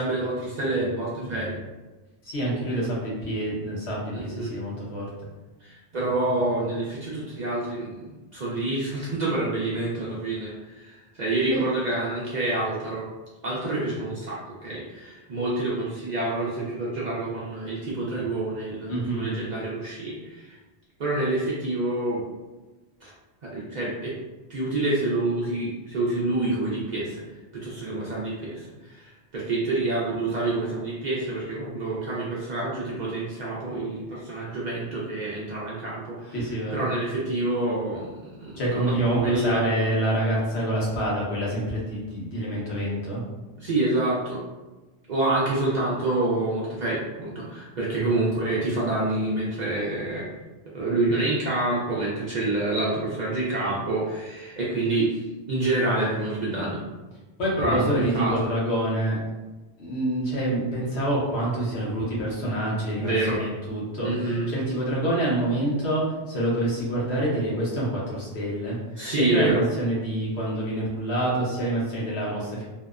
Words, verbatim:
quattro stelle morte ferie. Sì, anche lui da sabbia e piede, sabbia, mm-hmm. sì, sì, molto forte. Però nell'edificio tutti gli altri sono lì soltanto per abbellimento alla fine. Cioè io ricordo che anche Altaro, Altaro mi piaceva un sacco, ok? Molti lo consigliavano, ad esempio, per giocarlo con il tipo dragone, il mm-hmm. leggendario uscì. Però nell'effettivo cioè, è più utile se lo usi, se usi lui come D P S piuttosto che come sub D P S. Perché in teoria lo usavi come sub D P S perché quando cambi personaggio ti potenziava poi il personaggio vento che entrava in campo. Sì, sì, però nell'effettivo cioè come dobbiamo usare la ragazza con la spada, quella sempre di, di, di elemento vento? Sì, esatto. O anche soltanto Mortefei, appunto, perché comunque ti fa danni mentre lui non è in campo, mentre c'è l'altro personaggio in campo, e quindi in generale fa molto più danni. Poi però la storia di tipo dragone, cioè pensavo quanto siano voluti i personaggi e tutto. Mm-hmm. Cioè il tipo dragone al momento, se lo dovessi guardare, direi questo è un quattro stelle. Sì, sia l'animazione di quando viene pullato, sia l'animazione della mossa che